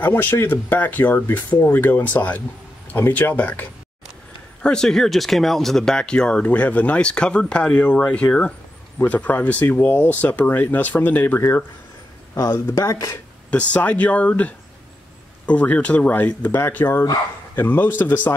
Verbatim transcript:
I want to show you the backyard before we go inside. I'll meet you out back. Alright, so here it just came out into the backyard. We have a nice covered patio right here with a privacy wall separating us from the neighbor here. Uh, the back, the side yard over here to the right, the backyard, and most of the side